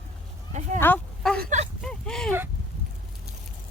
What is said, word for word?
เอา